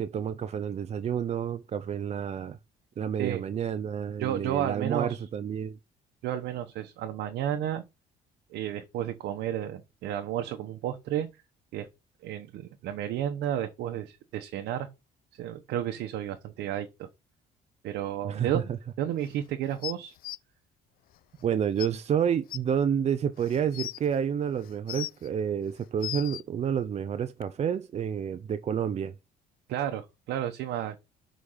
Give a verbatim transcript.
que toman café en el desayuno, café en la, la media Sí, mañana, en yo, yo el al almuerzo menos, también. yo al menos es a la mañana, eh, después de comer eh, el almuerzo como un postre, y des- en la merienda, después de, de cenar. Se- Creo que sí, soy bastante adicto. Pero, ¿de dónde, de dónde me dijiste que eras vos? Bueno, yo soy donde se podría decir que hay uno de los mejores, eh, se produce el- uno de los mejores cafés eh, de Colombia. Claro, claro, encima.